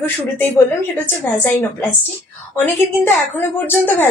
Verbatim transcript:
শুরুতেই বললাম সেটা হচ্ছে ভ্যাজাইনোপ্লাস্টি। অনেকের কিন্তু এখনো পর্যন্ত